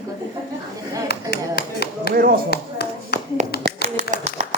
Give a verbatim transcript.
Oui, Roswell.